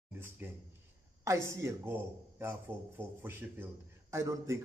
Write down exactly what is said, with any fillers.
in this game. I see a goal uh, for, for, for Sheffield. I don't think